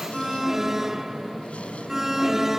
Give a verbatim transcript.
(no speech)